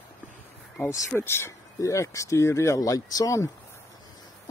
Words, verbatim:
I'll switch the exterior lights on.